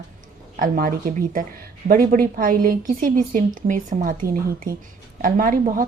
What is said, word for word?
अलमारी के भीतर बड़ी बड़ी फाइलें किसी भी सिमत में समाती नहीं थीं। अलमारी बहुत